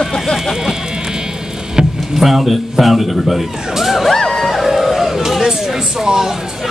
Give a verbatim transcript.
Found it. Found it, everybody. Mystery solved.